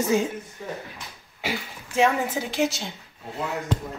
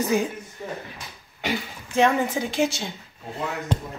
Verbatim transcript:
Is it down into the kitchen? Why is it like